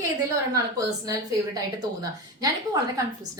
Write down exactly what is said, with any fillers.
ഏതെങ്കിലും ഒരെണ്ണമാണ് personal favourite ആയിട്ട് തോന്നുക. ഞാനിപ്പോൾ വളരെ കൺഫ്യൂസ്ഡ്